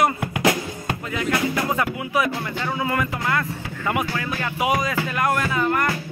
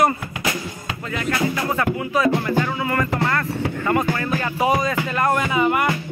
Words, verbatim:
Pues ya casi estamos a punto de comenzar en un momento más. Estamos poniendo ya todo de este lado, vean nada más.